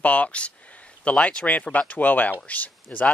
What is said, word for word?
box. The lights ran for about twelve hours. As I